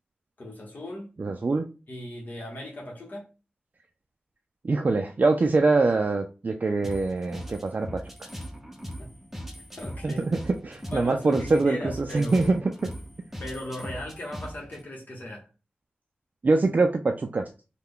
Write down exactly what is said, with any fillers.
Cruz Azul Cruz Azul. y de América Pachuca. Híjole, yo quisiera ya que, que pasara Pachuca. Okay. Nada más por ser del Cruz Azul. Pero, pero lo real que va a pasar, ¿qué crees que sea? Yo sí creo que Pachuca.